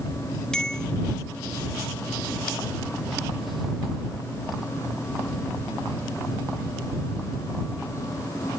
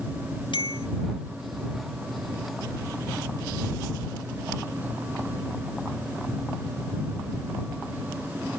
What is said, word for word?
(no speech)